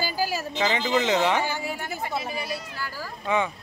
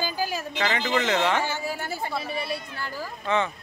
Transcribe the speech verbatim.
Current కూడా లేదా?